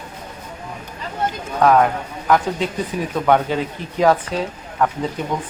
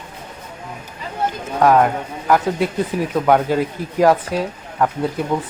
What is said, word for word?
আর আচ্ছা দেখতেছিনি তো বার্গারে কি কি আছে আপনাদেরকে বলছি।